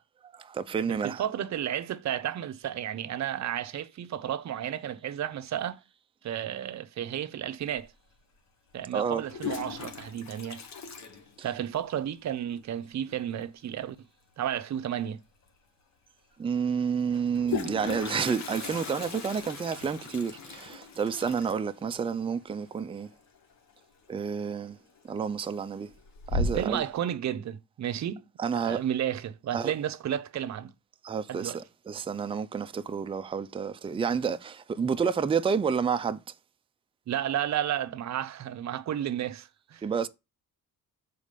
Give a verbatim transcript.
طب فيلم في ملح. فترة العز بتاعت أحمد السقا، يعني أنا ع- شايف في فترات معينة كانت عز أحمد السقا في في هي في الألفينات، ما قبل اه ألفين وعشرة تحديدا يعني. ففي الفترة دي كان كان في فيلم تقيل قوي اتعمل ألفين وثمانية. أمم، يعني ألفين وتمانية ألفين وتمانية كان فيها افلام كتير. طب استنى انا اقول لك مثلا ممكن يكون ايه. إيه... اللهم صل على النبي. عايز فيلم عايز ايكونيك جدا ماشي. انا آه، ه... من الاخر ه... وهتلاقي الناس كلها بتتكلم عنه هفت... لحد است- دلوقتي. استنى انا ممكن افتكره لو حاولت افتكر يعني ده بطولة فردية طيب ولا مع حد؟ لا لا لا لا، ده مع مع كل الناس. يبقى